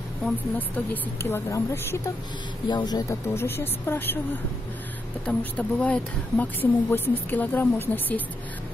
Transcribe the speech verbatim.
Он на сто десять килограмм рассчитан. Я уже это тоже сейчас спрашиваю, потому что бывает максимум восемьдесят килограмм можно сесть.